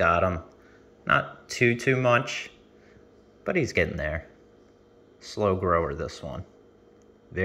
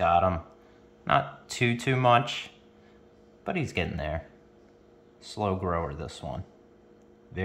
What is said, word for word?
Got him. Not too, too much, but he's getting there. Slow grower, this one.